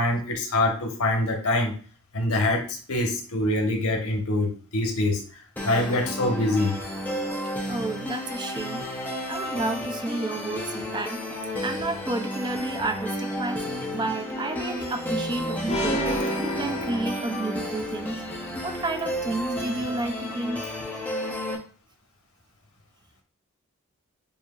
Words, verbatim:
And it's hard to find the time and the headspace to really get into it these days. Life gets so busy. Oh, that's a shame. I would love to see your work sometime. I'm not particularly artistic myself, but I really appreciate the people who can create a beautiful things. What kind of things did you like to paint?